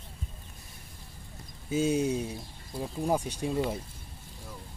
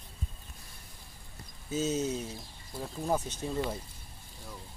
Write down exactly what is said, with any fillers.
ए पूरा tuna system रे भाई।